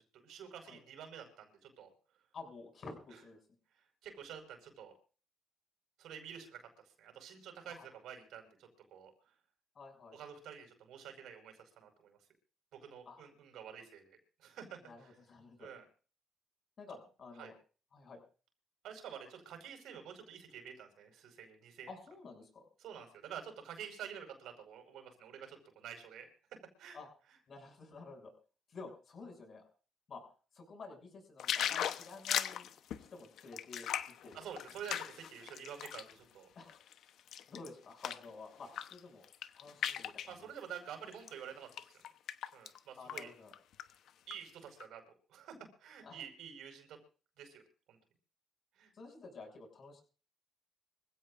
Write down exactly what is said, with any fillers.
えっと、後ろからはい。次にばんめだったんで、ちょっとあ、もう結構後ろですね。結構後ろだったんで、ちょっと、それ見るしかなかったっすね。あと身長高い人とか前にいたんで、ちょっとこう、はいはい。他のふたりにちょっと申し訳ない思いさせたなと思います。僕の運あ、運が悪いせいで。なるほどなるほど。うん。なんか、あはい。のはいはい。あれ、しかもあれ、ちょっと課金すればもうちょっといい席が見えたんですね、数千円、にせんえんあ、とか。そうなんですか？そうなんすよ。だからちょっと課金してあげればよかったなとも思いますね。俺がちょっとこう内緒で。あ、なるほどなるほど。でも、そうですよね。まあ、そこまでミセスのことあまり知らない人も連れて行ってあ、そうですね。それならちょっと席後ろにばんめからってちょっとどうですか？反応は。まあ、それでも楽しんでいたあ、それで感じですか？もなんかあんまり文句は言われなかったですよね。うん、ま、すあ、ごい、なるほどなるほど。いい人たちだなと。いいあ、いい友人だですよ、ほんとに。その人たちは結構楽し